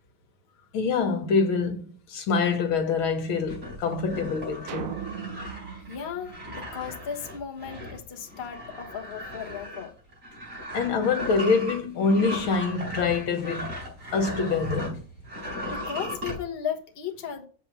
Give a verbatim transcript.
Yeah, we will smile together. I feel comfortable with you. Yeah, because this moment is the start of our forever. And our career will only shine brighter with us together. Because we will lift each other